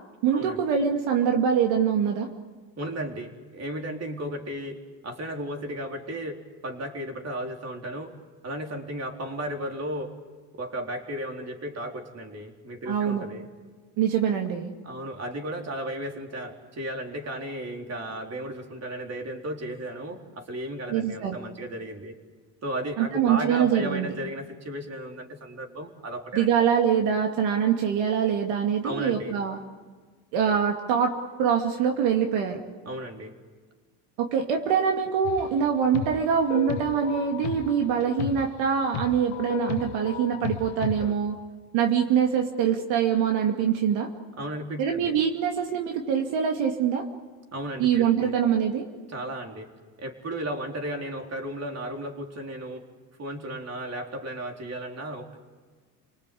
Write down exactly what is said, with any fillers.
ముందుకు అవునండి. వెళ్ళిన సందర్భాలు ఏదన్నా ఉన్నదా? ఉందండి. ఏమిటంటే ఇంకొకటి అసలే నాకు ఓసీడీ కాబట్టి పద్దాక ఏది పడితే అది ఆలోచిస్తా ఉంటాను. అలానే సంథింగ్ ఆ పంబా రివర్‌లో ఒక బాక్టీరియా ఉందని చెప్పి టాక్ వచ్చిందండి. మీకు తెలిసే అవును. ఉంటది. నిజమేనండి. అవును. అది కూడా చాలా భయమేసింది చ చేయాలంటే. కానీ ఇంకా దేవుడు చూసుకుంటాడనే ధైర్యంతో చేశాను. అసలేమి కాలేదండి. అంతా చేసేసారు. మంచిగా జరిగింది. సో, అది అంతా నాకు బాగా మంచిగానే భయమైన జరిగింది. జరిగిన సిట్యుయేషన్ ఏది ఉందంటే సందర్భం అదొక్కటే అండి. దిగాలా లేదా? స్నానం చెయ్యాలా లేదా? అనేది అవునండి. ఒక ఆహ్, థాట్ ప్రాసెస్‌లోకి వెళ్ళిపోయారు. అవునండి. ఓకే. ఎప్పుడైనా మీకు ఇలా ఒంటరిగా ఉండటం అనేది మీ బలహీనత అని ఎప్పుడైనా అంటే బలహీన పడిపోతానేమో, నా వీక్‌నెసెస్ తెలుస్తాయేమో అని అనిపించిందా? అవును లేదా మీ అనిపించిందండి. వీక్‌నెసెస్‌ని మీకు తెలిసేలా చేసిందా? అవునండి. ఈ చేసింది. ఒంటరితనం అనేది? చాలా అండి. ఎప్పుడు ఇలా ఒంటరిగా నేను ఒక రూమ్‌లో నా రూమ్‌లో కూర్చొని నేను ఫోను చూడన్నా, ల్యాప్‌టాప్‌లో అయినా చేయాలన్నా